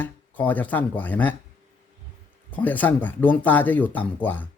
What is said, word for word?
คอจะสั้นกว่าเห็นไหมคอจะสั้นกว่าดวงตาจะอยู่ต่ำกว่า